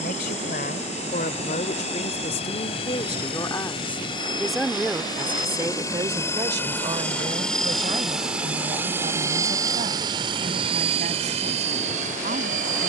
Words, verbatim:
makes you plan, or a blow which brings pristine tears to your eyes. It is unreal as to say that those impressions are in real vagina and that by means of touch and like that.